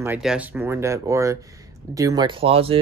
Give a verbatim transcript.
my desk more in depth or do my closet.